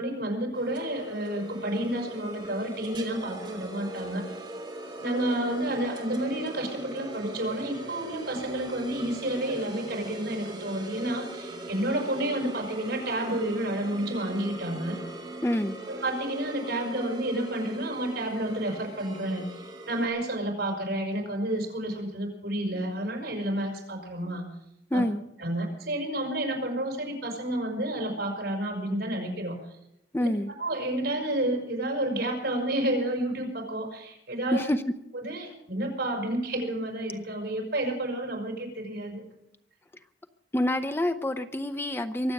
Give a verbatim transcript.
அப்படின்னு வந்து கூட அ படின்னு தான் சொல்லுவாங்களே தவிர டிவிலாம் பார்க்க விட மாட்டாங்க. நாங்க வந்து அத அந்த மாரிலாம் கஷ்டப்பட்டுலாம் படிச்சோம். ஆனா, இப்போ உள்ள பசங்களுக்கு வந்து ஈஸியாவே எல்லாமே கிடைக்குதுன்னு தான் எனக்கு தோணுது. ஏன்னா, என்னோட பொண்ணே வந்து பார்த்தீங்கன்னா, டேப் வேணும்னு அடம் புடிச்சு வாங்கிக்கிட்டாங்க. ம். பார்த்தீங்கன்னா, அந்த டேப்ல வந்து என்ன பண்றேன்னா, அம்மா டேப்ல வந்து ரெஃபர் பண்றேன். நான் மேத்ஸ் அதில பார்க்குறேன். எனக்கு வந்து ஸ்கூல்ல சொல்லி தந்தது புரியல. அதனால நான் இதில மேத்ஸ் பார்க்குறேன்ம்மா ம். அப்டின்ட்டாங்க. சரி நம்மளும் என்ன பண்றோம், சரி பசங்க வந்து அதில பார்க்குறாங்க அப்படின்னு தான் நெனைக்கிறோம். ம். அப்போ எங்கிட்டாவது ஏதாவது ஒரு கேப்ல வந்து ஏதாவது யூடியூப் பக்கம் ஏதாவது போது, "என்னப்பா?" அப்படின்னு கேட்கிற மாரி தான் இருக்கு. அவங்க எப்ப என்ன பண்ணுவாங்கன்னு நம்மளுக்கே தெரியாது. முன்னாடிலாம் இப்போ ஒரு டிவி அப்படின்னு